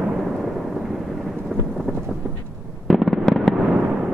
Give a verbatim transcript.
(no speech)